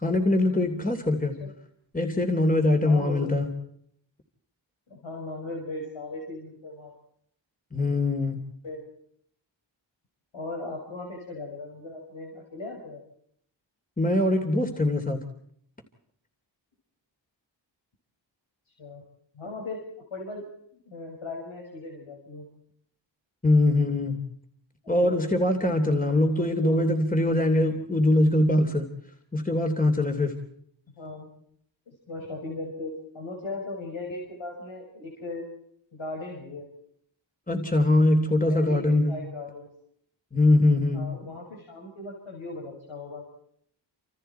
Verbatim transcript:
खाने पीने के लिए तो एक खास करके एक से एक नॉनवेज आइटम वहाँ मिलता है। हाँ नॉनवेज वेज सारे चीज मिलते हैं वहाँ हम्म। पे। और आपको वहाँ पे अच्छा क्या लगा, मतलब अपने अकेले आते हैं? मैं और एक दोस्त थे मेरे साथ। अच्छा। हाँ वहाँ पे अफोर्डेबल प्राइस में चीज़ें मिल जाती हैं। हम्म हम्म हम्म। और उसके बाद कहाँ चलना, हम लोग तो एक दो बजे तक फ्री हो जाएंगे जूलॉजिकल पार्क से। उसके बाद कहाँ चले फिर? हाँ उसके बाद शॉपिंग करते हैं हम लोग, क्या तो इंडिया गेट के पास में एक गार्डन भी है, अच्छा हाँ, एक छोटा सा गार्डन हेरिटेज है। Site garden. हम्म हम्म हाँ हम्म। वहाँ पे शाम के वक्त का व्यू बड़ा अच्छा होगा।